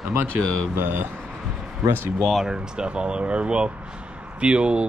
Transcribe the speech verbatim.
a bunch of uh, rusty water and stuff all over, or well, fuel.